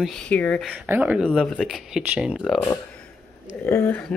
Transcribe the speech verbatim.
Here, I don't really love the kitchen though. Uh,